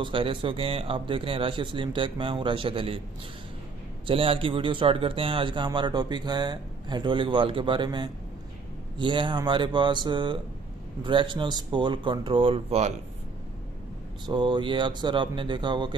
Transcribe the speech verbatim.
खैरियत से हो गए। आप देख रहे हैं राशिद स्लिम टेक, मैं हूं राशिद अली। चलें आज की वीडियो स्टार्ट करते हैं। आज का हमारा टॉपिक है हाइड्रोलिक वाल्व के बारे में। यह है हमारे पास डायरेक्शनल स्पोल कंट्रोल वाल्व। सो ये अक्सर आपने देखा होगा कि